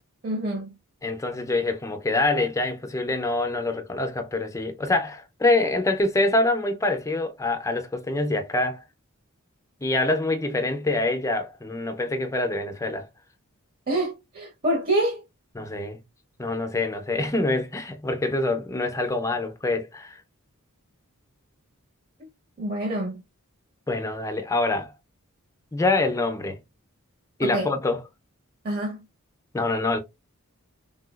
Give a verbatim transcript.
Ujú. Entonces yo dije como que dale, ya imposible no, no lo reconozca, pero sí, o sea, re- entre que ustedes hablan muy parecido a, a los costeños de acá y hablas muy diferente a ella, no pensé que fueras de Venezuela, ¿Por qué? no sé, no, no sé, no sé, no es, porque eso no es algo malo, pues. Bueno, Bueno, dale, ahora, ya el nombre y ok. la foto, Ajá. no, no, no,